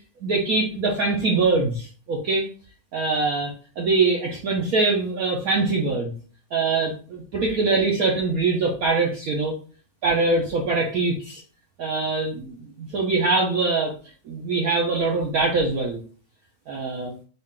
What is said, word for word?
They keep the fancy birds, okay, uh, the expensive uh, fancy birds, uh, particularly certain breeds of parrots, you know, parrots or parakeets. Uh, so we have uh, we have a lot of that as well. Uh,